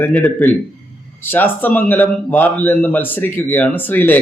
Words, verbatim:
തെരഞ്ഞെടുപ്പിൽ ശാസ്തമംഗലം വാർഡിൽ നിന്ന് മത്സരിക്കുകയാണ് ശ്രീലേഖ.